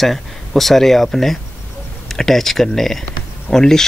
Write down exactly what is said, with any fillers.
हैं वो सारे आपने अटैच करने हैं। ओनली